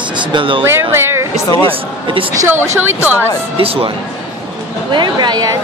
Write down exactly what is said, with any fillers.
It's below. Where, where? It's the what? It is. Show, show it to us. What? This one. Where, Brian?